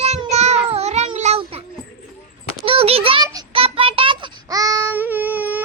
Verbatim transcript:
रंग लावता दोघी जण कपाटात